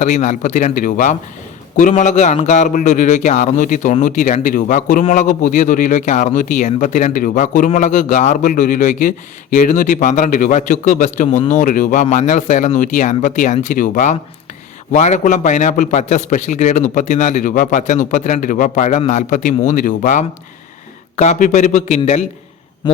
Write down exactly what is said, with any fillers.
battery നാൽപ്പത്തിരണ്ട് രൂപ, കുരുമുളക് അൺകാർബിൾഡ് ഒരു കിലോയ്ക്ക് അറുന്നൂറ്റി തൊണ്ണൂറ്റി രണ്ട് രൂപ, കുരുമുളക് പുതിയത് ഒരു കിലോയ്ക്ക് അറുന്നൂറ്റി എൺപത്തിരണ്ട് രൂപ, കുരുമുളക് ഗാർബിൾഡ് ഒരു കിലോയ്ക്ക് എഴുന്നൂറ്റി പന്ത്രണ്ട് രൂപ, ചുക്ക് ബെസ്റ്റ് മുന്നൂറ് രൂപ, മഞ്ഞൾ സേലം നൂറ്റി അൻപത്തി അഞ്ച് രൂപ, വാഴക്കുളം പൈനാപ്പിൾ പച്ച സ്പെഷ്യൽ ഗ്രേഡ് മുപ്പത്തിനാല് രൂപ, പച്ച മുപ്പത്തിരണ്ട് രൂപ, പഴം നാൽപ്പത്തി മൂന്ന് രൂപ, കാപ്പിപ്പരിപ്പ് കിൻഡൽ